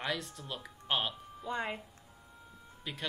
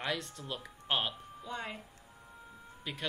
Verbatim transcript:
eyes to look up. Why? Because